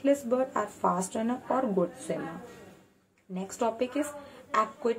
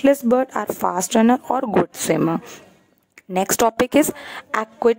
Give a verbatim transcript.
Birds are fast runner or good swimmer. Next topic is aquatic